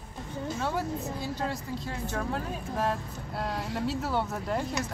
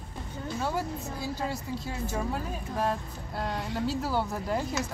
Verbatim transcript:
You know what's interesting here in Germany? That uh, in the middle of the day, here's